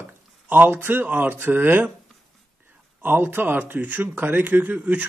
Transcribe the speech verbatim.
altı artı altı artı üçün karekökü üç